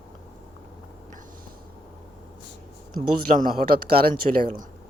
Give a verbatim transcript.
বুঝলাম না, হঠাৎ কারেন্ট চলে গেল।